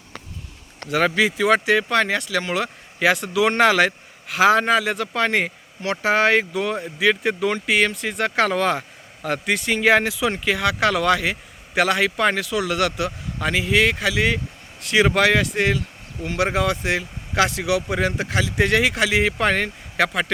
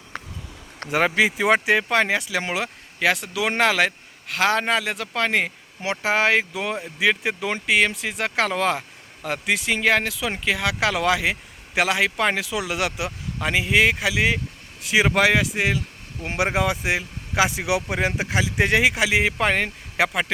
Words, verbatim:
जरा भीती वाटते पाणी असल्यामुळं. हे असं दोन नाला आहेत. हा नाल्याचं पाणी मोठा एक दो दीड ते दोन टी एम सीचा कालवा तिशिंगे आणि सोनके हा कालवा आहे, त्याला हे पाणी सोडलं जातं. आणि हे खाली शिरबाई असेल, उंबरगाव असेल, काशीगावपर्यंत खाली त्याच्याही खाली हे पाणी ह्या फाट्या